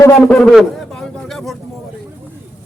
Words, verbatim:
প্রদান করবেন।